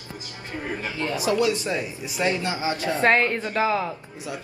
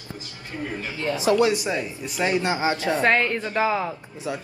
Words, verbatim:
Yeah. So what it say? It say not our child. Say is a dog. It's our